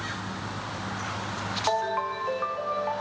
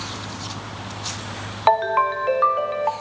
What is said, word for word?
(no speech)